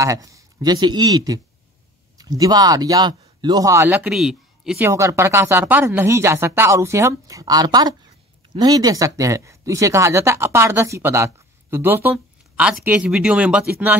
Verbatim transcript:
है, जैसे ईंट, दीवार या लोहा, लकड़ी, इसे होकर प्रकाश आर पार नहीं जा सकता और उसे हम आर पार नहीं देख सकते हैं, तो इसे कहा जाता है अपारदर्शी पदार्थ। तो दोस्तों आज के इस वीडियो में बस इतना ही।